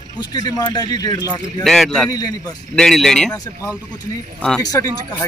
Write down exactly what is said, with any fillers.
उसकी डिमांड है जी डेढ़ लाख रुपया। डेढ़ लाख देनी लेनी बस देनी लेनी है, वैसे फालतू कुछ नहीं। इकसठ इंच का